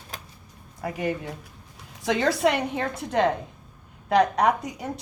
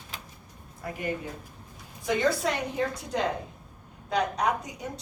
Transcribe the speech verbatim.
I gave you. So you're saying here today that at the